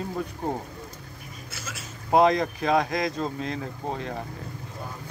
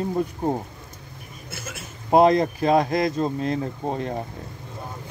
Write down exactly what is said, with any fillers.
मुझको पाया क्या है जो मैंने खोया है।